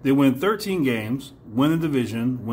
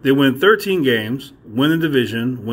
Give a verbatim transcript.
They win thirteen games, win the division, win